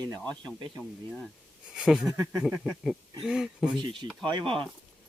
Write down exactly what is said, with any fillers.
Thì nó xong bé xong gì nữa. Chỉ chỉ thôi mà.